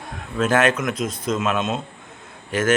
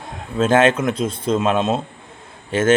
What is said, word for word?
వినాయకుడిని చూస్తూ మనము ఏదైతే